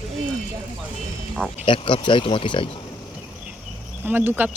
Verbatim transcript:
এক কাপ চাই, তোমাকে চাই। আমার দু কাপ